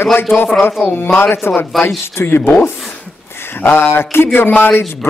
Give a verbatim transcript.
I'd like to offer a little marital advice to you both. Uh, keep your marriage